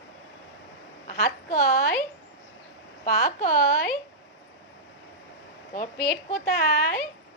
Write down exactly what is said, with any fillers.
হাত কয়, পা কয়, তোমার পেট কোথায়?